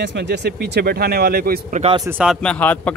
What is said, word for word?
इसमें जैसे पीछे बैठाने वाले को इस प्रकार से साथ में हाथ पकड़